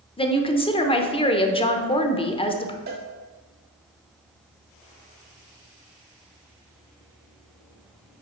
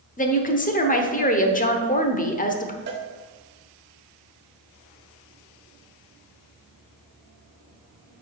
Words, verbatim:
Then you consider my theory of John Hornby as the